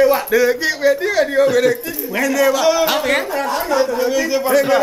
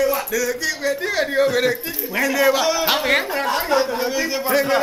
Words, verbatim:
What the get ready, ready, ready. When they were